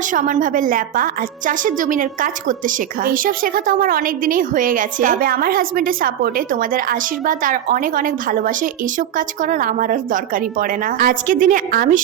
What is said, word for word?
সমানভাবে লেপা আর চাষের জমিনের কাজ করতে শেখা। এইসব শেখা তো আমার অনেক দিনই হয়ে গেছে, তবে আমার হাজবেন্ডের সাপোর্টে, তোমাদের আশীর্বাদ আর অনেক অনেক ভালোবাসে এইসব কাজ করার আমার আর দরকারই পড়ে না। আজকের দিনে আমি